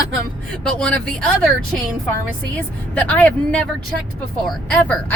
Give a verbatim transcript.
Um, but one of the other chain pharmacies that I have never checked before, ever.